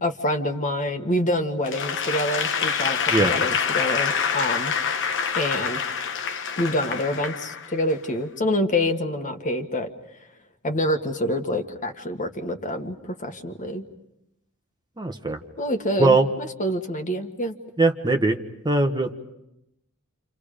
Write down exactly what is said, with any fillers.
a friend of mine. We've done weddings together. We've got a couple yeah. weddings together. Um, and we've done other events together too. Some of them paid, some of them not paid, but I've never considered like actually working with them professionally. Oh, that's fair. Well, we could. Well, I suppose it's an idea. Yeah. Yeah, maybe. Uh, but